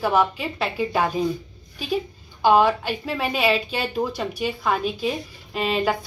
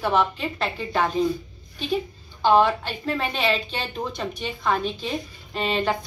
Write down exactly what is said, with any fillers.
कबाब के पैकेट डाले हैं, ठीक है। और इसमें मैंने ऐड किया है दो चमचे खाने के लहसुन